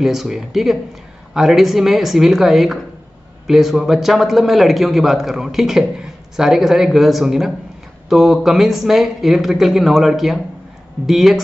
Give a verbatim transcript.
Place हुए हैं, ठीक है। आरडीसी में सिविल का एक प्लेस हुआ, बच्चा मतलब मैं लड़कियों की बात कर रहा हूँ, ठीक है, सारे के सारे गर्ल्स होंगी ना। तो कमिंस में इलेक्ट्रिकल की नौ लड़कियाँ, डीएक्स